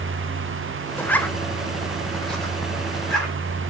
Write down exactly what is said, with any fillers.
(no speech)